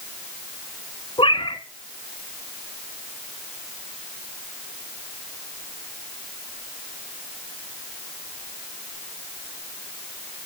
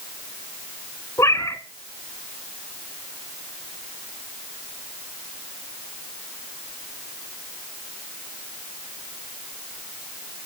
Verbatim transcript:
(no speech)